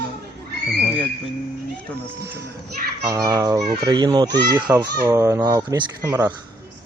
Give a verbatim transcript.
Ну, якби ніхто нас нічого не робив. А в Україну ти їхав на українських номерах?